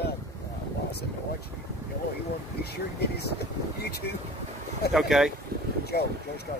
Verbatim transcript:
Lawson to watch. You know, he wanted to be sure to get his YouTube. Okay. Joe, Joe Stark.